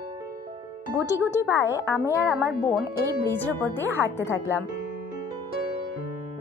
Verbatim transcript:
গুটি গুটি পায়ে আমি আর আমার বোন এই ব্রিজের উপর দিয়ে হাঁটতে থাকলাম।